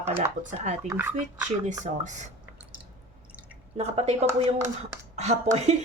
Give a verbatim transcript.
Kalapot sa ating sweet chili sauce. Nakapatay pa po yung hapoy.